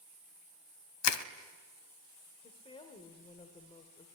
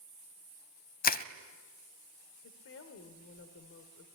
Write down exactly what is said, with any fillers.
His family is one of the most